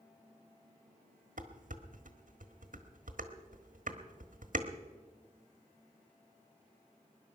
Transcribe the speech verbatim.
(no speech)